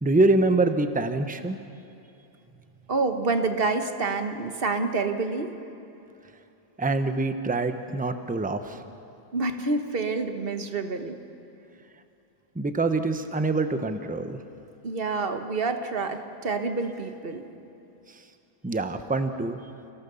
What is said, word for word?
Do you remember the talent show? Oh, when the guy stand, sang terribly, And we tried not to laugh but we failed miserably. because it is unable to control. Yeah, we are tra- terrible people. Yeah, fun too.